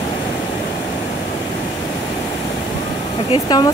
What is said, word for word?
Aquí estamos